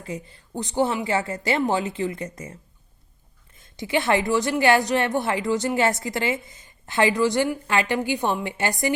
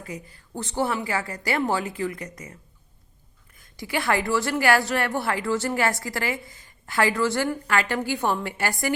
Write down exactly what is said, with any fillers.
के, उसको हम क्या कहते हैं, मॉलिक्यूल कहते हैं। ठीक है, हाइड्रोजन गैस जो है वो हाइड्रोजन गैस की तरह हाइड्रोजन एटम की फॉर्म में ऐसे